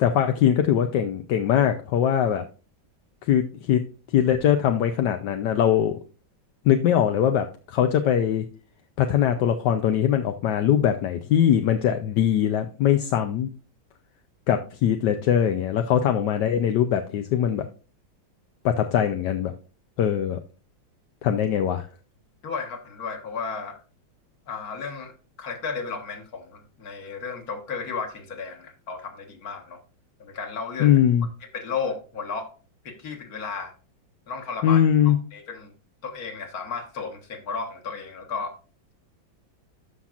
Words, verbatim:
แต่ฟาคีนก็ถือว่าเก่งเก่งมากเพราะว่าแบบคือฮีทฮีทเลเจอร์ทำไว้ขนาดนั้นนะเรานึกไม่ออกเลยว่าแบบเขาจะไปพัฒนาตัวละครตัวนี้ให้มันออกมารูปแบบไหนที่มันจะดีและไม่ซ้ำกับฮีทเลเจอร์อย่างเงี้ยแล้วเขาทำออกมาได้ในรูปแบบนี้ซึ่งมันแบบประทับใจเหมือนกันแบบเออทำได้ไงวะด้วยครับเห็นด้วยเพราะว่าอ่าเรื่อง character development ของในเรื่องโจ๊กเกอร์ที่วาคินแสดงเนี่ยเขาทำได้ดีมากเนาะเป็นการเล่าเรื่องเป็นโลกหัวเราะผิดที่ผิดเวลาต้องทรมานนี้จนตัวเองเนี่ยสามารถสวมเสียงหัวเราะของตัวเองแล้วก็